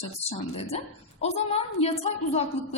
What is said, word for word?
çatışan dedi. O zaman yatay uzaklıkları